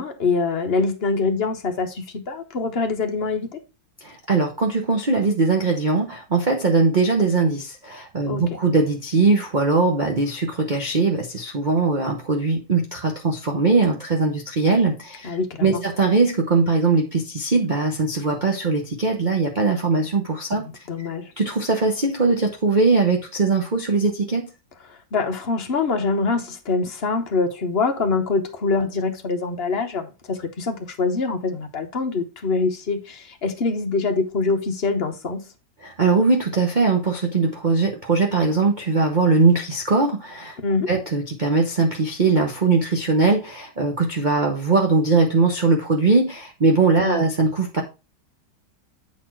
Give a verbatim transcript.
Et heu, la liste d'ingrédients, ça, ça suffit pas pour repérer les aliments à éviter? Alors, quand tu consultes la liste des ingrédients, en fait, ça donne déjà des indices. Heu, OK. Beaucoup d'additifs ou alors, bah, des sucres cachés, bah, c'est souvent, heu, un produit ultra transformé, hein, très industriel. Ah oui, Mais clairement. certains risques, comme par exemple les pesticides, bah, ça ne se voit pas sur l'étiquette. Là, il y a pas d'information pour ça. Dommage. Tu trouves ça facile, toi, de t'y retrouver avec toutes ces infos sur les étiquettes? Bah, franchement, moi, j'aimerais un système simple, tu vois, comme un code couleur direct sur les emballages. Ça serait plus simple pour choisir. En fait, on n'a pas le temps de tout vérifier. Est-ce qu'il existe déjà des projets officiels dans ce sens? Alors oui, oui, tout à fait, hein. Pour ce type de projet projet, par exemple, tu vas avoir le Nutri-Score, en Mmh. fait, heu, qui permet de simplifier l'info nutritionnelle, heu, que tu vas voir donc directement sur le produit. Mais bon, là, ça ne couvre pas